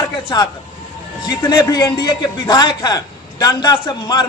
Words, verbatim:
के साथ जितने भी एनडीए के विधायक हैं डंडा से मार